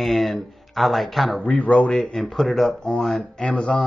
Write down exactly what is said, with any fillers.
and I like kind of rewrote it and put it up on Amazon.